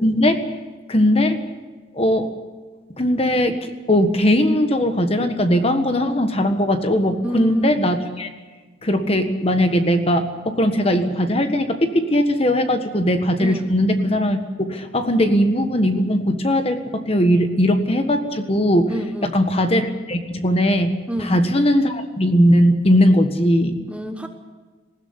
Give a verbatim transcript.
근데, 근데, 어, 근데, 기- 어, 개인적으로 과제라니까 내가 한 거는 항상 잘한 것 같지. 어, 뭐, 근데 나중에 그렇게 만약에 내가, 어, 그럼 제가 이거 과제 할 테니까 피피티 해주세요 해가지고 내 과제를 응, 줬는데 그 사람을 보고, 아, 근데 이 부분, 이 부분 고쳐야 될 것 같아요. 이- 이렇게 해가지고 응, 응, 약간 과제를 내기 전에 응, 봐주는 사람이 있는, 있는 거지. 응.